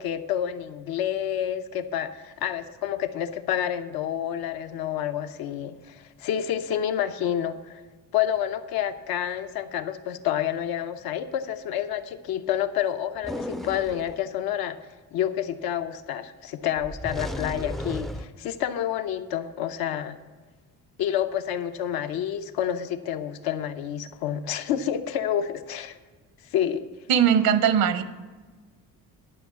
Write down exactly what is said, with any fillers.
que todo en inglés, que pa- a veces como que tienes que pagar en dólares, ¿no? O algo así. Sí, sí, sí, me imagino. Pues lo bueno que acá en San Carlos pues todavía no llegamos ahí, pues es, es más chiquito, ¿no? Pero ojalá que sí puedas venir aquí a Sonora. Yo que sí te va a gustar, sí te va a gustar la playa aquí. Sí está muy bonito, o sea, y luego pues hay mucho marisco, no sé si te gusta el marisco, si te gusta. Sí. Sí, me encanta el mar.